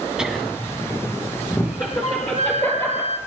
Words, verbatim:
(no speech)